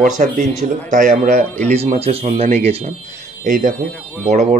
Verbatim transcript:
বর্ষার দিন ছিল, তাই আমরা ইলিশ মাছের সন্ধানে গেছিলাম। এই দেখো বড় বড়